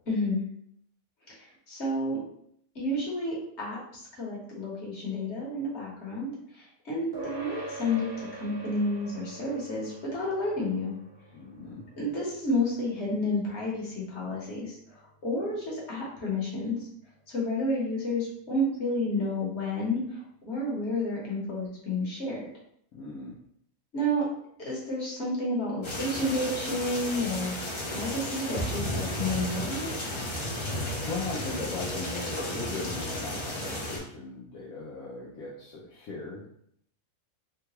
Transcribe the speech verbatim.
hmm So, usually apps collect location data in the background and they might send it to companies or services without alerting you. This is mostly hidden in privacy policies or just app permissions, so regular users won't really know when or where their info is being shared. Hmm. Now, is there something about location data sharing or privacy that you'd like to know more about? Well, I think I'd like to know a little bit more about how location data gets uh, shared.